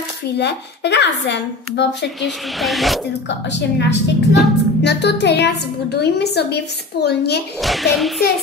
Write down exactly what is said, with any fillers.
chwilę razem, bo przecież tutaj jest tylko osiemnaście klocków. No to teraz budujmy sobie wspólnie ten zestaw.